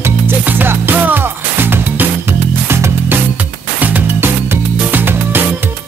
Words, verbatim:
Check this out. Uh.